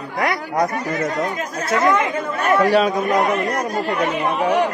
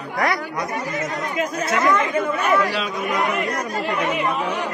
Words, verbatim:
कल्याण करना मुख्य